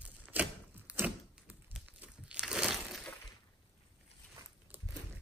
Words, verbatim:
(no speech)